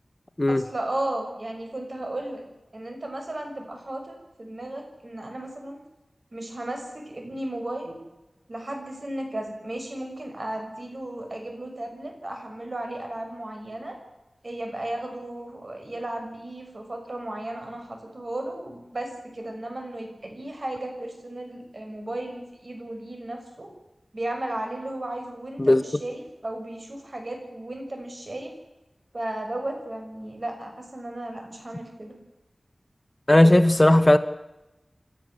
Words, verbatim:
امم. اصل اه يعني كنت هقولك ان انت مثلا تبقى حاطط في دماغك ان انا مثلا مش همسك ابني موبايل لحد سن كذا، ماشي ممكن اديله اجيب له تابلت احمله عليه العاب معينه يبقى ياخده يلعب بيه في فتره معينه انا حاططها له، بس كده. انما انه يبقى ليه حاجه بيرسونال، موبايل في ايده ليه لنفسه بيعمل عليه اللي هو عايزه وانت مش بالظبط. شايف، او بيشوف حاجات وانت مش شايف، فدوت يعني لا، حاسه ان انا لا مش هعمل كده. انا شايف الصراحه فعلا